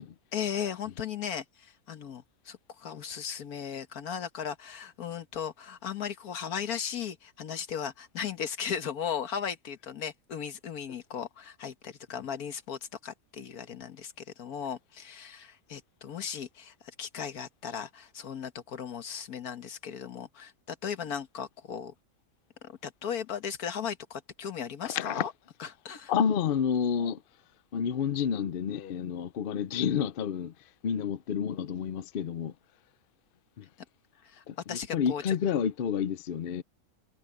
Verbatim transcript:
ええ、ええ本当にね、あの、そこがおすすめかな。だから、うーんと、あんまりこう、ハワイらしい話ではないんですけれども、ハワイっていうとね、海、海にこう、入ったりとか、マリンスポーツとかっていうあれなんですけれども、えっと、もし機会があったら、そんなところもおすすめなんですけれども、例えばなんかこう、例えばですけど、ハワイとかって興味ありますか？なんか、ああ、あの、まあ、日本人なんでね、あの、憧れっていうのは多分みんな持ってるもんだと思いますけれども、やっ私がぱり一こう、ちょっと回ぐらいは行った方がいいですよね。